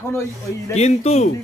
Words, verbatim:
কিন্তু